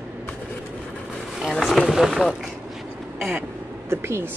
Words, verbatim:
And let's get a good look at the piece.